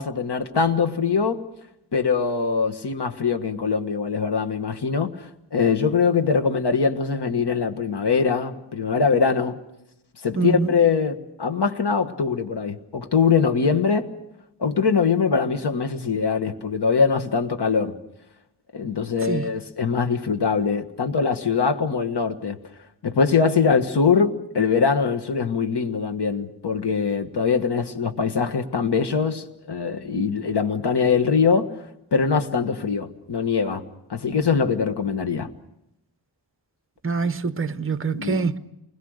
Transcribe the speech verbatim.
a tener tanto frío, pero sí más frío que en Colombia, igual es verdad, me imagino. Eh, yo creo que te recomendaría entonces venir en la primavera, primavera-verano, Ujú. septiembre, a- más que nada octubre por ahí. Octubre, noviembre. Octubre y noviembre para mí son meses ideales porque todavía no hace tanto calor. Sí. Entonces es más disfrutable, tanto la ciudad como el norte. Después si vas a ir al sur, el verano en el sur es muy lindo también, porque todavía tenés los paisajes tan bellos eh, y, y la montaña y el río, pero no hace tanto frío, no nieva. Así que eso es lo que te recomendaría. Ay, súper. Yo creo que